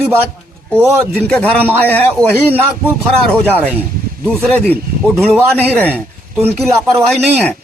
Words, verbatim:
बात वो जिनके घर हम आए हैं वही नागपुर फरार हो जा रहे हैं, दूसरे दिन वो ढूंढवा नहीं रहे हैं, तो उनकी लापरवाही नहीं है।